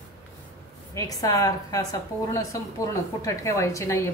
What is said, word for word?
एकसारखा असा पूर्ण संपूर्ण कुठं ठेवायची नाहीये